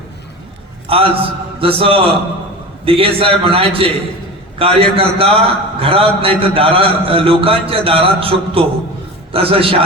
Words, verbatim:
आज जसं दिघे साहेब म्हणायचे, कार्यकर्ता घरात नाही तर दारात, लोकांच्या दारात शोभतो, तसं